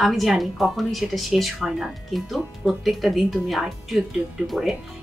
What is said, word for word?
আমি জানি কখনোই সেটা শেষ হয় না, কিন্তু প্রত্যেকটা দিন তুমি একটু একটু একটু করে